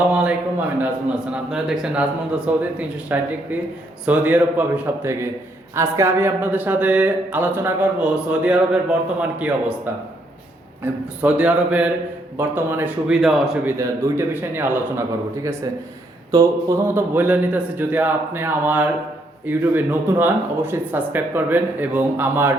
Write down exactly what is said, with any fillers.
আসসালামু আলাইকুম, আমি নাজমুল হাসান। আপনারা দেখছেন নাজমুল সৌদি তিনশো ষাট ডিগ্রি সৌদি আরব কফি শপ থেকে। আজকে আমি আপনাদের সাথে আলোচনা করব সৌদি আরবের বর্তমান কি অবস্থা, সৌদি আরবের বর্তমানে সুবিধা অসুবিধা দুইটা বিষয় নিয়ে আলোচনা করব, ঠিক আছে? তো প্রথমত বলে নিতেছি, যদি আপনি আমার ইউটিউবে নতুন হন অবশ্যই সাবস্ক্রাইব করবেন এবং আমার